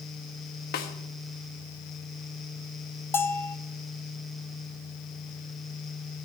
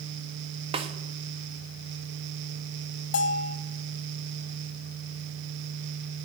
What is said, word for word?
(no speech)